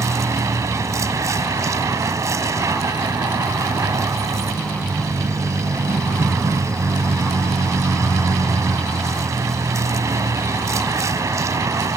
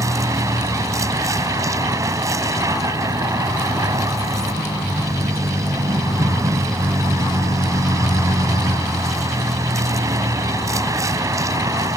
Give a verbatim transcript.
(no speech)